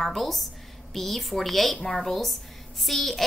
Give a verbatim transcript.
marbles, B, forty-eight marbles, C,